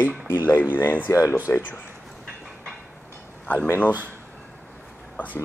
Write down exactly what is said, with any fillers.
y la evidencia de los hechos. Al menos así